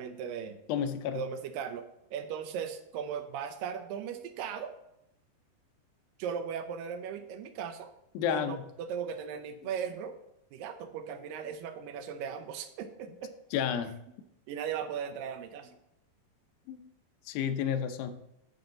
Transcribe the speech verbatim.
de domesticarlo. de domesticarlo. Entonces, como va a estar domesticado, yo lo voy a poner en mi, en mi casa. Ya. No, no tengo que tener ni perro ni gato, porque al final es una combinación de ambos. Ya. Y nadie va a poder entrar a mi casa. Sí, tienes razón.